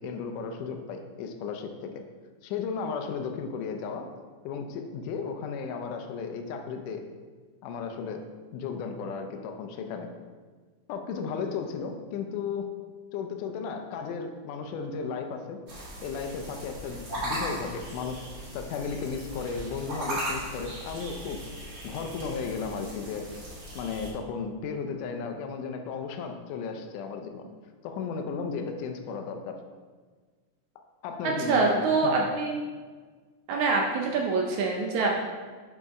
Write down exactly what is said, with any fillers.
Enrol করার সুযোগ পাই এই স্কলারশিপ থেকে। সেই জন্য আমার আসলে দক্ষিণ কোরিয়ায় যাওয়া, এবং যে যে ওখানে আমার আসলে এই চাকরিতে আমার আসলে যোগদান করা আর কি। তখন সেখানে সবকিছু ভালোই চলছিল, কিন্তু চলতে চলতে না, কাজের মানুষের যে লাইফ আছে, এই লাইফের ফাঁকে একটা বিষয় ঘটে, মানুষ তার ফ্যামিলিকে মিস করে, বন্ধু বান্ধবকে মিস করে। আমিও খুব ঘরকুনো হয়ে গেলাম আর কি, যে মানে তখন বের হতে চাই না, কেমন যেন একটা অবসাদ চলে আসছে আমার জীবনে। তখন মনে করলাম যে এটা চেঞ্জ করা দরকার। আপনার কি আচ্ছা, মনে হয়? তো আপনি মানে আপনি যেটা বলছেন যে